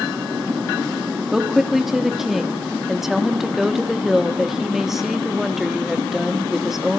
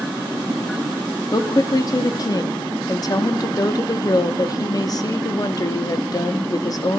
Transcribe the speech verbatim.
Go quickly to the king, and tell him to go to the hill that he may see the wonder you have done with his own